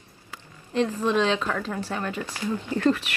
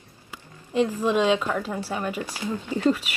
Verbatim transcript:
It's literally a carton sandwich. It's so huge.